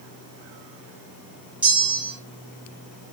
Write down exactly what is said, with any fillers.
(no speech)